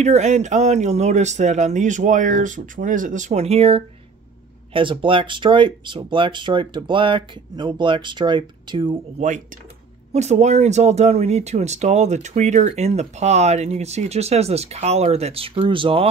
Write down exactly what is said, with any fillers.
end on, you'll notice that on these wires, which one is it? This one here has a black stripe, so black stripe to black, no black stripe to white. Once the wiring's all done, we need to install the tweeter in the pod, and you can see it just has this collar that screws off.